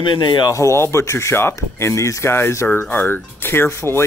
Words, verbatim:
I'm in a uh, halal butcher shop, and these guys are, are carefully